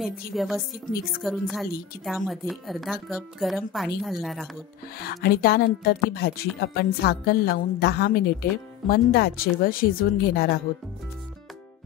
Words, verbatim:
मेथी व्यवस्थित मिक्स करून झाली की त्यामध्ये अर्धा कप गरम पाणी घालणार आहोत आणि त्यानंतर ती भाजी आपण झाकण लावून दहा मिनिटे मंद आचेवर शिजवून घेणार आहोत।